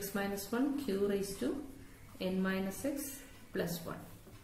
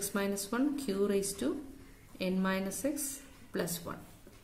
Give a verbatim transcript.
x minus one q raised to n minus x plus one.